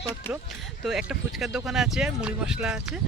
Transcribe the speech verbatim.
পত্র। তো একটা ফুচকার দোকান আছে আর মুড়ি মশলা আছে।